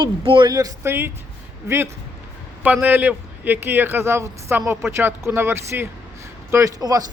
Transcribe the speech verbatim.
Тут бойлер стоїть від панелів, які я казав з самого початку на версі. Тобто у вас